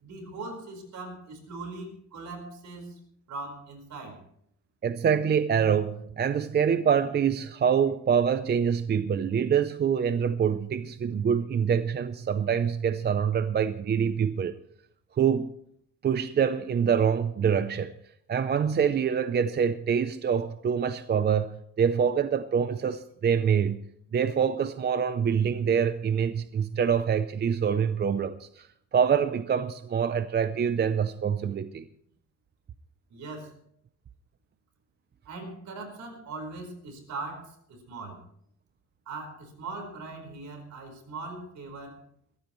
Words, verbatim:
The whole system slowly collapses from inside. Exactly, Arrow. And the scary part is how power changes people. Leaders who enter politics with good intentions sometimes get surrounded by greedy people who push them in the wrong direction. And once a leader gets a taste of too much power, they forget the promises they made. They focus more on building their image instead of actually solving problems. Power becomes more attractive than responsibility. Yes, and corruption always starts small. A small pride here, a small favor